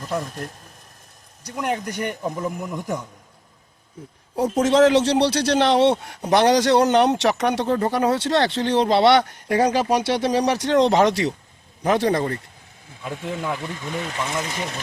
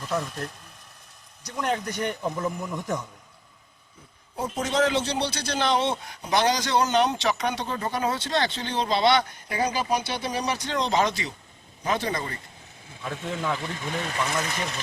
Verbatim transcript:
Voter হতে যে কোনো এক দেশে অবলম্বন হতে হবে। ওর পরিবারের লোকজন বলছে যে না, ও বাংলাদেশে ওর নাম চক্রান্ত করে ঢোকানো হয়েছিল। অ্যাকচুয়ালি ওর বাবা এখানকার পঞ্চায়েতের মেম্বার ছিলেন, ও ভারতীয় ভারতীয় নাগরিক। ভারতীয় নাগরিক হলে বাংলাদেশের